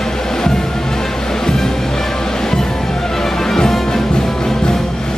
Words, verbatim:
(no speech)